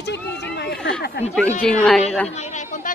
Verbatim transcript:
Beijing Mayra. Beijing Mayra.